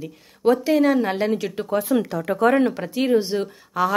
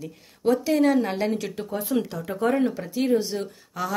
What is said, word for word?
ఒత్తైన నల్లని జుట్టు కోసం తోటకూరను ప్రతిరోజు ఆహార